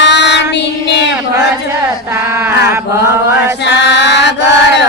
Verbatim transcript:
નિને ભજતા ભવસાગર